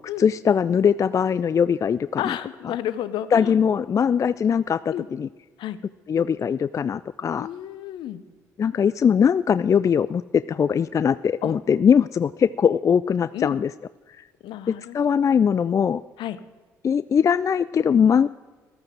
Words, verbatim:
靴下が濡れた場合の予備がいるかなとあ、なか、るほど。下着も万が一何かあったうん。時に、はい。ちょっと予備がいるかなとうか、ーん。なんかいつもなんかの予備を持ってった方がいいかなって思って、荷物も結構多くなっちゃうんうん。ですよ。で、なる使わないものも、はい。いいらないけど、まん